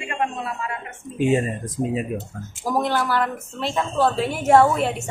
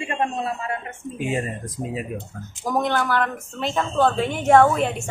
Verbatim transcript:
Kapan mau lamaran resmi? Iya nih, resminya gimana? Ngomongin lamaran resmi kan keluarganya jauh ya di